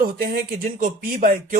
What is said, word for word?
होते हैं कि जिनको पी बाई क्यू